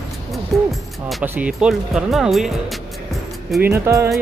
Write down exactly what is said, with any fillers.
Uh, ah, pasipol. Tara na, uwi. Uwi na tayo.